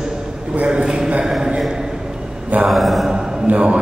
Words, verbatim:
Do we have any feedback on it yet? Uh, no.